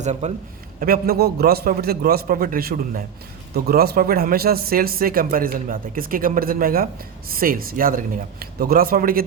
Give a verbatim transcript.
Example अभी अपने को ग्रॉस प्रॉफिट से ग्रॉस प्रॉफिट रेशियो ढूंढना है, तो ग्रॉस प्रॉफिट हमेशा सेल्स से कंपैरिजन में आता है। किसके कंपैरिजन में आएगा? सेल्स, याद रखने का। तो ग्रॉस प्रॉफिट